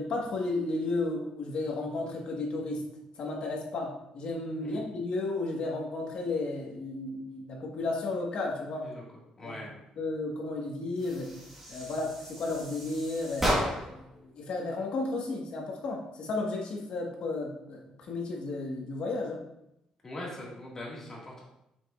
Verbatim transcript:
Pas trop les, les lieux où je vais rencontrer que des touristes, ça m'intéresse pas. J'aime bien les lieux où je vais rencontrer les, la population locale, tu Les vois. locaux. Ouais. Euh, comment ils vivent, euh, voilà, c'est quoi leur délire, euh, et faire des rencontres aussi, c'est important. C'est ça l'objectif euh, pr- euh, primitif de- du voyage, hein. Ouais, ça, oh, bah oui, c'est important.